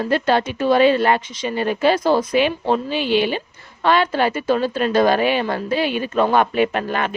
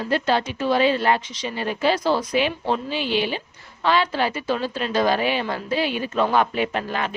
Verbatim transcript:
வந்து thirty two வரை relaxation இருக்குது. ஸோ சேம் ஒன்று ஏழு ஆயிரத்தி தொள்ளாயிரத்தி தொண்ணூற்றி ரெண்டு வரை வந்து இருக்கிறவங்க அப்ளை பண்ணலாம்.